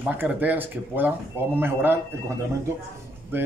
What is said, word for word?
más carreteras que puedan, podamos mejorar el congestionamiento